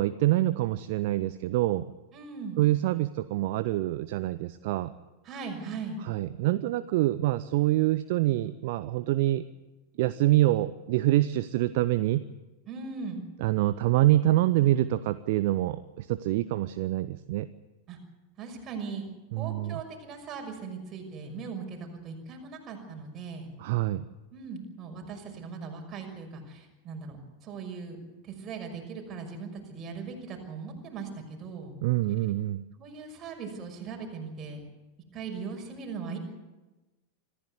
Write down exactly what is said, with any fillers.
行ってないのかもしれないですけど、うん。そういうサービスとかもあるじゃないですか。はいはい。はい。なんとなく、まあ、そういう人に、まあ、ほんとに休みをリフレッシュするために、うん。あの、たまに頼んでみるとかっていうのも一ついいかもしれないですね。あ、確かに公うん。共的なサービスについて目を向けたこと一回もなかったので、はい。うん、まあ、私たちがまだ若いというか、なんだろう、そういう手伝いができるから自分たちでやるべきだと思ってましたけど、うんうんうん。そういうサービスを調べてみて、一回利用してみるのはいい